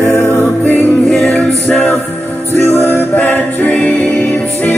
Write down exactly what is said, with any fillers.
helping himself to a bad dream.